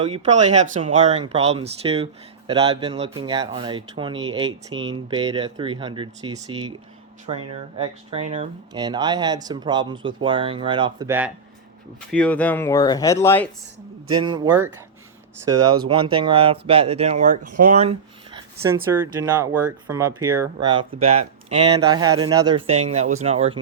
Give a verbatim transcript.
You probably have some wiring problems too that I've been looking at on a twenty eighteen Beta three hundred C C trainer, X trainer, and I had some problems with wiring right off the bat. A few of them were headlights didn't work, so that was one thing right off the bat that didn't work. Horn sensor did not work from up here right off the bat, and I had another thing that was not working